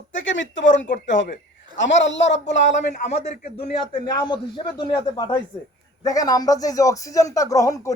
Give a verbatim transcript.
প্রত্যেকে মৃত্যুবরণ করতে হবে। আমার আল্লাহ রাব্বুল আলামিন আমাদেরকে দুনিয়াতে নিয়ামত হিসেবে দুনিয়াতে পাঠাইছে। দেখেন আমরা যে অক্সিজেনটা গ্রহণ করি